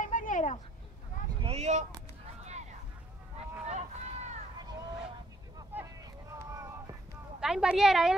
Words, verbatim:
compañeros. Medio. Está en barriera, ¿eh?